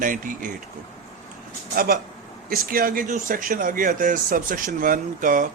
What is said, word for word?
अट्ठानवे को। अब इसके आगे जो सेक्शन आगे आता है सब सेक्शन वन का